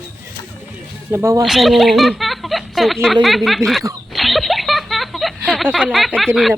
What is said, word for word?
Nabawasan na ng isang kilo yung bilbil ko. Kakalakad kanina